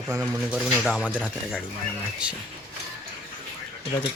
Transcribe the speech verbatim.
আপনারা মনে করবেন ওটা আমাদের হাতের গাড়ি বানানো হচ্ছে। এটা